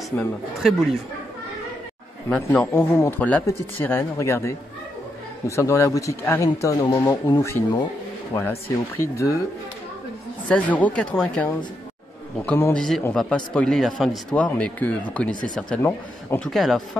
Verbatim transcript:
même. Très beau livre. Maintenant, on vous montre La Petite Sirène. Regardez. Nous sommes dans la boutique Harrington au moment où nous filmons. Voilà, c'est au prix de seize euros quatre-vingt-quinze. Bon, comme on disait, on va pas spoiler la fin de l'histoire, mais que vous connaissez certainement. En tout cas, à la fin,